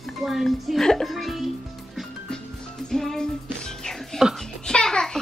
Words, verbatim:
One, two, three, ten.